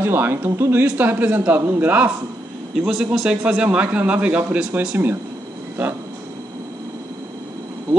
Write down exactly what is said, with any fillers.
de lá. Então tudo isso está representado num grafo e você consegue fazer a máquina navegar por esse conhecimento, tá?